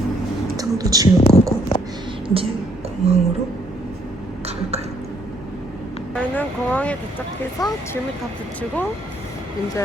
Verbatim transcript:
정도 지울 거고 이제 공항으로 가볼까요? 저희는 공항에 도착해서 짐을 다 붙이고 이제